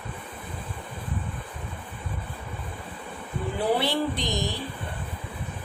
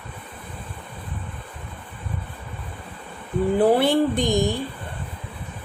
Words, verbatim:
Knowing the